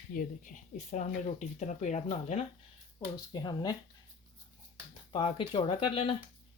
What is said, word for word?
ये देखें, इस तरह हमने रोटी की तरह पेड़ा बना लेना और उसके हमने पा के चौड़ा कर लेना